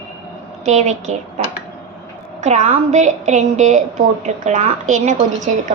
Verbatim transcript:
தேவைக்கேற்ப. கிராம்பு ரெண்டு போட்டிருக்கலாம் எண்ணெய் கொதிச்சதுக்கு